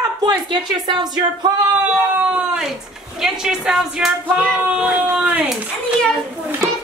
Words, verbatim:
Boys, get yourselves your point. Get yourselves your point.